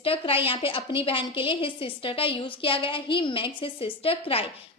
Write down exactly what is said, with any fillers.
Sister cry यहाँ पे अपनी बहन के लिए हिज सिस्टर का यूज किया गया, he makes his sister cry.